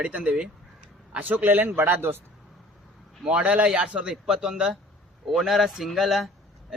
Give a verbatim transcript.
ಗಾಡಿ ತಂದೇವಿ. ಅಶೋಕ್ ಲೇಲ್ಯಾಂಡ್ ಬಡಾ ದೋಸ್ತ್, ಮಾಡಲ್ ಎರಡ್ ಸಾವಿರದ ಇಪ್ಪತ್ತೊಂದ, ಓನರ್ ಸಿಂಗಲ್,